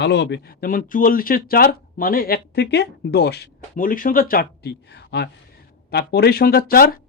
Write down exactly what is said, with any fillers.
ভালো হবে। যেমন চুয়াল্লিশের চার মানে এক থেকে দশ, মৌলিক সংখ্যা চারটি। আর তারপরের সংখ্যা চার